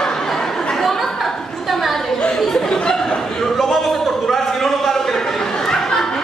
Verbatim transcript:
Caguamas para tu puta madre. Lo vamos a torturar si no nos da lo que le pedimos.